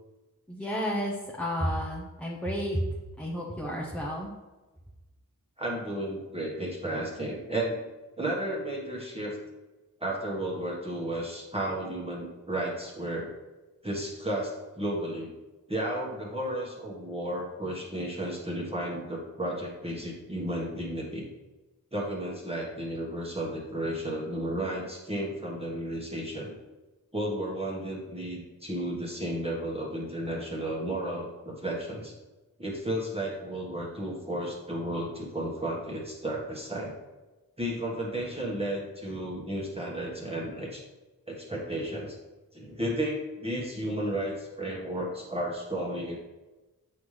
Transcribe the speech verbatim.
Yes, uh, I'm great. I hope you are as well. I'm doing great. Thanks for asking. And another major shift after World War Two was how human rights were discussed globally. The, hour, the horrors of war pushed nations to define the project basic human dignity. Documents like the Universal Declaration of Human Rights came from the realization World War One didn't lead to the same level of international moral reflections. It feels like World War Two forced the world to confront its darkest side. The confrontation led to new standards and ex- expectations. Do you think these human rights frameworks are strongly